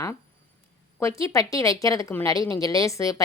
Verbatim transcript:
கொக்கி பட்டி வைக்கிறதுக்கு முன்னாடி நீங்கள் லேஸு